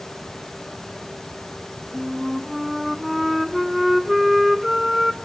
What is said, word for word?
(no speech)